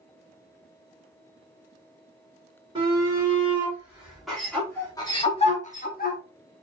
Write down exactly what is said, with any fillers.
(no speech)